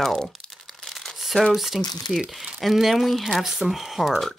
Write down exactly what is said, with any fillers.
So stinky cute. And then we have some hearts.